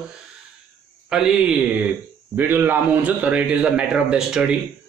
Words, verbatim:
अलि भिडियो लामो हुन्छ तर it is the matter of the study